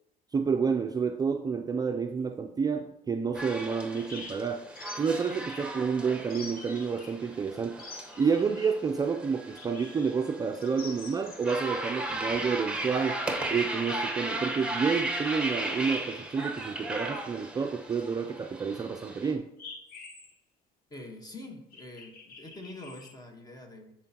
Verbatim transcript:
Súper bueno, y sobre todo con el tema de la ínfima cuantía, que no se demoran mucho en pagar. Y me parece que estás por un buen camino, un camino bastante interesante. ¿Y algún día has pensado como que expandir tu negocio para hacerlo algo normal o vas a dejarlo como algo eventual eh, con este tema? Porque yo tengo una, una percepción de que si te trabajas con el Estado, pues puedes lograr que capitalizar bastante bien. Eh, sí, eh, he tenido esta idea de